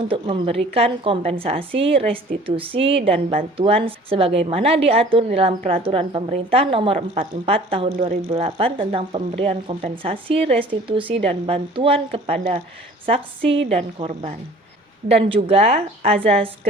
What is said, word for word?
untuk memberikan kompensasi, restitusi, dan bantuan sebagaimana diatur dalam Peraturan Pemerintah Nomor empat puluh empat Tahun dua ribu delapan tentang pemberian kompensasi, restitusi, dan bantuan kepada saksi dan korban. Dan juga azas